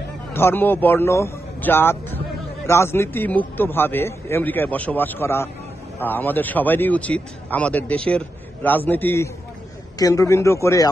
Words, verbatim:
ধর্ম, বর্ণ, জাত, রাজনীতি মুক্তভাবে আমেরিকায় বসবাস করা আমাদের সবারই উচিত। আমাদের দেশের রাজনীতি কেন্দ্রবিন্দু করে